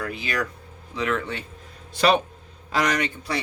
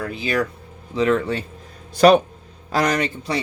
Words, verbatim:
for a year, literally. So, I don't have any complaints.